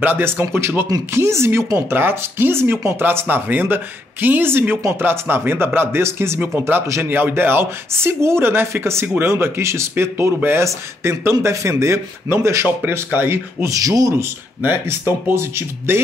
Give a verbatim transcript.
Bradescão continua com quinze mil contratos, quinze mil contratos na venda, quinze mil contratos na venda, Bradesco, quinze mil contratos, genial, ideal, segura, né? Fica segurando aqui, X P, Toro, B S, tentando defender, não deixar o preço cair, os juros, né, estão positivos desde